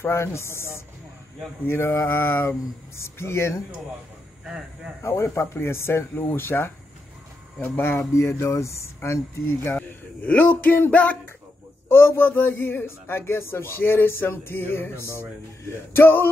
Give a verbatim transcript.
France, you know, um, Spain. I want to play Saint Lucia, Barbados, Antigua. Looking back over the years, I guess I've shedded some tears. Told